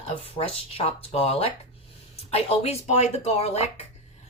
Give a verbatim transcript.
of fresh chopped garlic. I always buy the garlic